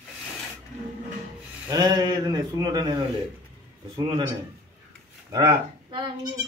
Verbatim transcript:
এই শুকনোটা নে, নইলে শুকনোটা নে। দাঁড়া।